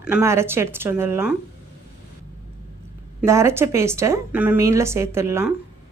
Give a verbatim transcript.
நம்ம அரைச்சி எடுத்துகிட்டு வந்துடலாம். இந்த அரைச்ச பேஸ்ட்டை நம்ம மீனில் சேர்த்துடலாம்.